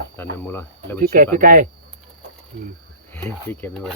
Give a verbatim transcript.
Tanam mo lang. Pikai, pikai. Pikai mo.